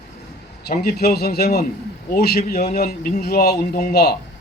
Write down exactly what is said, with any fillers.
장기표 선생은 오십여 년 민주화 운동가,